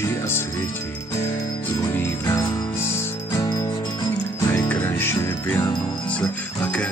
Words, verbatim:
a svieti, zvoní v nás. Najkrajšie Vianoce, aké